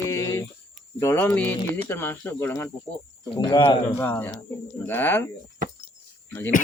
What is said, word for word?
Dolomit ini termasuk golongan pupuk tunggal. Ya, tunggal.